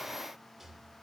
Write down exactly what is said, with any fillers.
(no speech)